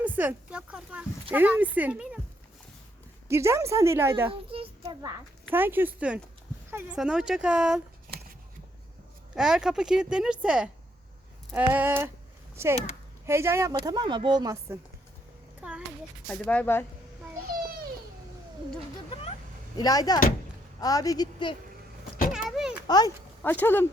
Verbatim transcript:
mısın? Yok korkmam. Emin tamam, misin? Eminim. Girecek misin sen de İlayda? Sen küstün. Hadi. Sana hoşça kal. Eğer kapı kilitlenirse ee, şey heyecan yapma, tamam mı? Boğulmazsın. Tamam hadi. Hadi bay bay. Durdurdun mu? İlayda abi gitti. Abi. Ay açalım.